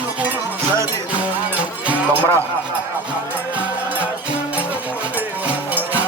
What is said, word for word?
Sombra.